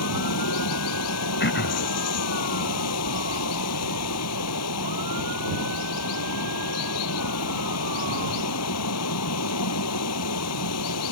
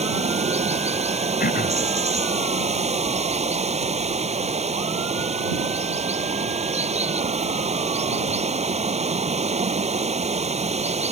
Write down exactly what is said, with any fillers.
(no speech)